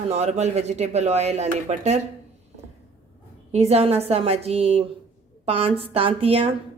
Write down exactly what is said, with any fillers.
Normal vegetable oil आणि butter. ही जावन आसा माझी पांच तांतयां.